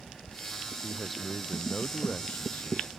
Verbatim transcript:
He has moved in no direction.